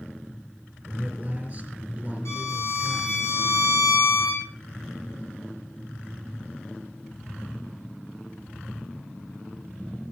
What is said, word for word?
And at last, one little cat.